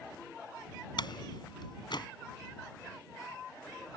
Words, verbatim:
(no speech)